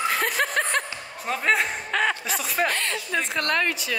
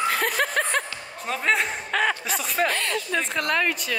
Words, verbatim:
Snap je? Dat is toch vet? Dat geluidje.